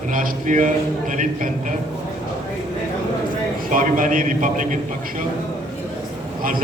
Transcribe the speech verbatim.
राष्ट्रीय दलित पॅंथर, स्वाभिमानी रिपब्लिकन पक्ष,